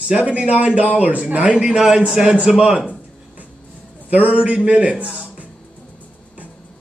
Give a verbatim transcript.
seventy-nine dollars and ninety-nine cents a month. thirty minutes.